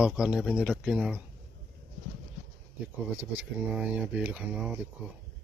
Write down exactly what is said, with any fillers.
ਸਾਫ ਕਰਨੇ ਪੈਂਦੇ ਡੱਕੇ ਨਾਲ। ਦੇਖੋ ਵਿੱਚ ਵਿੱਚ ਕਿੰਨਾ ਆਈਆਂ ਬੇਲ ਖਾਨਾ। ਉਹ ਦੇਖੋ